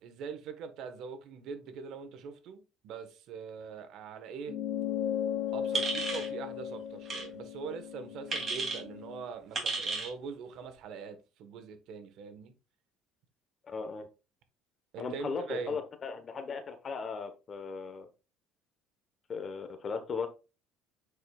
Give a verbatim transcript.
ازاي الفكره بتاعت ذا ووكينج ديد كده لو انت شفته، بس آه، على ايه ابسط سيكه وفي احداث اكتر شويه. بس هو لسه المسلسل بيبدا، لان هو مسلسل يعني هو جزء وخمس حلقات في الجزء التاني، فاهمني؟ اه اه انا انت ايه مخلصه متابع ايه؟ مخلص لحد اخر حلقه في في في لاست اوف اس.